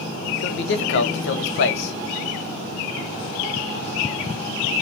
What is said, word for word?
It would be difficult to fill his place.